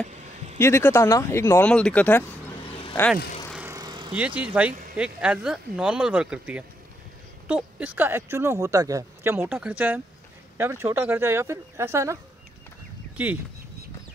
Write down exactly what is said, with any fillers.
ये दिक्कत आना एक नॉर्मल दिक्कत है एंड ये चीज़ भाई एक एज अ नॉर्मल वर्क करती है। तो इसका एक्चुअल में होता क्या है, क्या मोटा खर्चा है या फिर छोटा खर्चा है, या फिर ऐसा है ना कि